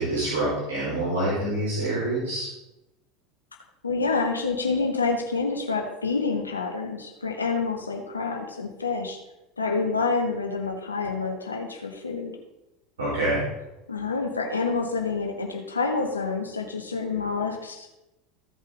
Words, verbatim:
disrupt animal life in these areas? Well, yeah, actually, changing tides can disrupt feeding patterns for animals like crabs and fish that rely on the rhythm of high and low tides for food. Okay. Uh-huh. And for animals living in intertidal zones, such as certain mollusks